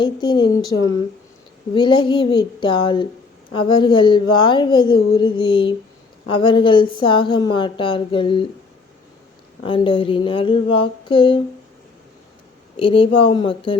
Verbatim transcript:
அனைத்தினின்றும் விலகிவிட்டால் அவர்கள் வாழ்வது உறுதி, அவர்கள் சாக மாட்டார்கள். ஆண்டவரின் அருள்வாக்கு. இறைவா உமக்கு